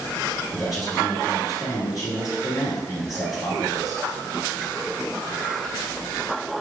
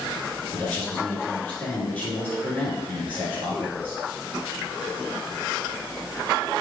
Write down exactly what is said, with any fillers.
The Duchess of York can understand that she has to prevent being such offices.